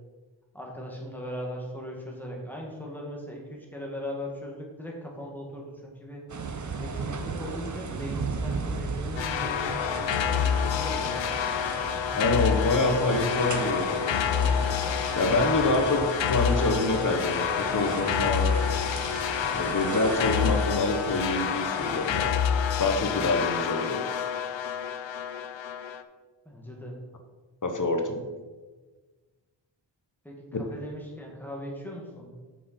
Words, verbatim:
Arkadaşımla beraber soruyu çözerek aynı soruları mesela iki üç kere beraber çözdük. Direkt kafamda oturdu çünkü bir yani o bayağı faydalı oluyor. Ya ben de daha çok sınavda çalışmayı tercih ediyorum. Çok çalışmalar. Bölümler çalışmak sınavla ilgili hissediyorum. Daha çok ilerlemek oluyor. Bence de. Kafe ortamı. Peki kafe demişken kahve içiyor musun?